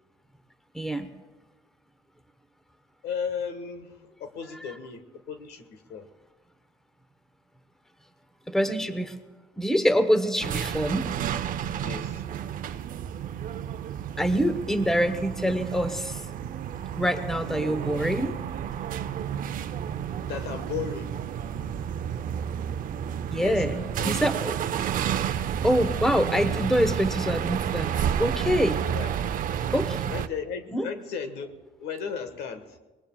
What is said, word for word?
Yeah. Um, opposite of me, opposite should be fun. A person should be. Did you say opposite should be fun? Yes. Are you indirectly telling us right now that you're boring? That I'm boring. Yeah. Is that? Oh wow! I did not expect you to admit that. Okay. Okay. I, I, I, I, I, I don't, I don't understand.